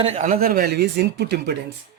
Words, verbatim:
Another value is input impedance.